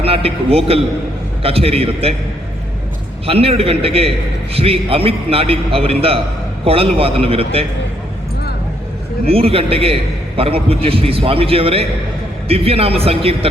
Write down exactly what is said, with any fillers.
Carnatic vocal ಕಚೇರಿ ಇರುತ್ತೆ. ಹನ್ನೆರಡು ಗಂಟೆಗೆ ಶ್ರೀ ಅಮಿತ್ ನಾಡಿಗ್ ಅವರಿಂದ ಕೊಳಲು ವಾದನವಿರುತ್ತೆ. ಮೂರು ಗಂಟೆಗೆ ಪರಮಪೂಜ್ಯ ಶ್ರೀ ಸ್ವಾಮೀಜಿಯವರೇ ದಿವ್ಯನಾಮ ಸಂಕೀರ್ತನೆ